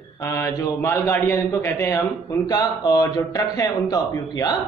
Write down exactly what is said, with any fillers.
जो मालगाड़ियां जिनको कहते हैं हम, उनका और जो ट्रक है उनका उपयोग किया